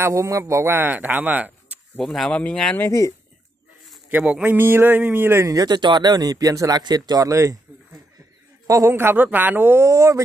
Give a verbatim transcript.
ผมครับบอกว่าถามว่าผมถามว่ามีงานไหมพี่แกบอกไม่มีเลยไม่มีเลยนี่เดี๋ยวจะจอดแล้วนี่เปลี่ยนสลักเสร็จจอดเลยพอผมขับรถผ่านโอ้ย